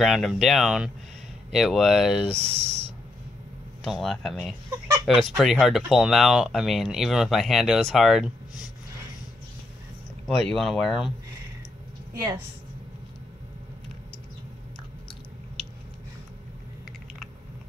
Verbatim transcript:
ground him down, it was, don't laugh at me, it was pretty hard to pull him out. I mean, even with my hand it was hard. What, you want to wear them? Yes.